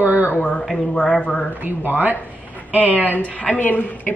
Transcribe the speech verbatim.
or, or I mean, wherever you want. And I mean, if